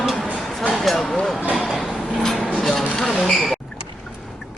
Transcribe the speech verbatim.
사주제하고 야 사람 오는 거 봐.